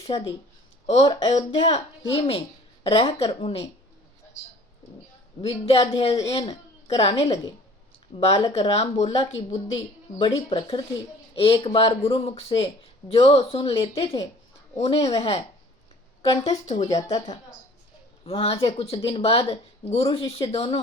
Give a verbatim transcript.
शिक्षा दी और अयोध्या ही में रहकर उन्हें विद्याध्ययन कराने लगे। बालक राम बोला कि बुद्धि बड़ी प्रखर थी। एक बार गुरुमुख से जो सुन लेते थे उन्हें वह कंठस्थ हो जाता था। वहां से कुछ दिन बाद गुरु शिष्य दोनों